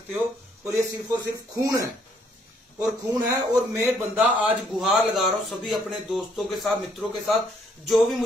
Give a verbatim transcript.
सकते हो। और ये सिर्फ और सिर्फ खून है और खून है। और मैं बंदा आज गुहार लगा रहा हूं सभी अपने दोस्तों के साथ, मित्रों के साथ, जो भी